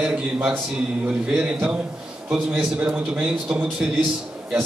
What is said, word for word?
Maxi Oliveira, então todos me receberam muito bem, estou muito feliz.